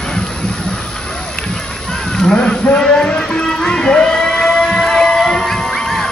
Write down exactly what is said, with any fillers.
Let's go!